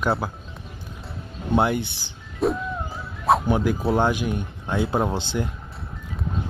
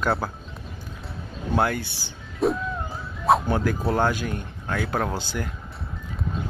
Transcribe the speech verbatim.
Acaba mais uma decolagem aí para você.